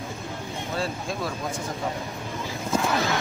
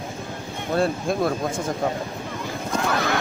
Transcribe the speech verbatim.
Pueden, tengo el proceso acá.